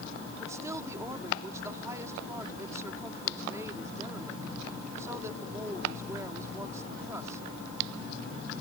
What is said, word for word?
But still the orbit which the highest part of its circumference made is derelict, so that the mole is where was once the crust.